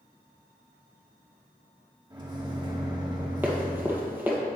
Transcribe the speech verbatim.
(no speech)